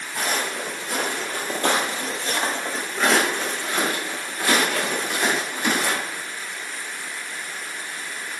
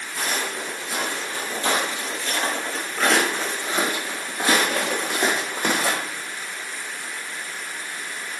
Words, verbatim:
(no speech)